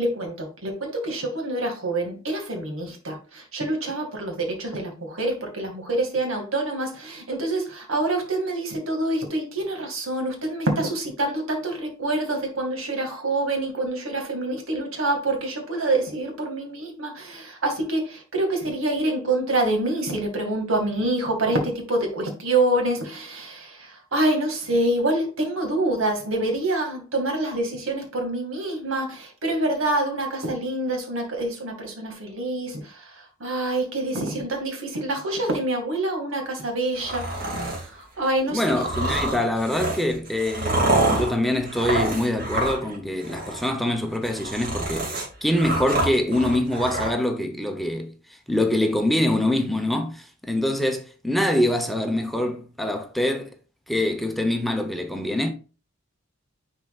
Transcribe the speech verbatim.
Le cuento, le cuento que yo cuando era joven era feminista. Yo luchaba por los derechos de las mujeres, porque las mujeres sean autónomas. Entonces ahora usted me dice todo esto y tiene razón. Usted me está suscitando tantos recuerdos de cuando yo era joven y cuando yo era feminista y luchaba porque yo pueda decidir por mí misma. Así que creo que sería ir en contra de mí si le pregunto a mi hijo para este tipo de cuestiones. Ay, no sé, igual tengo dudas, debería tomar las decisiones por mí misma, pero es verdad, una casa linda es una, es una persona feliz. Ay, qué decisión tan difícil. Las joyas de mi abuela o una casa bella. Ay, no Bueno, sé. señorita, la verdad es que eh, yo también estoy muy de acuerdo con que las personas tomen sus propias decisiones porque ¿quién mejor que uno mismo va a saber lo que, lo que, lo que le conviene a uno mismo, ¿no? Entonces, nadie va a saber mejor para usted que, que usted misma lo que le conviene.